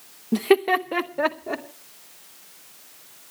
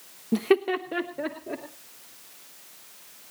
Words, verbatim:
(no speech)